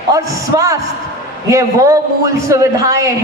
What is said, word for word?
और स्वास्थ्य ये वो मूल सुविधाएं हैं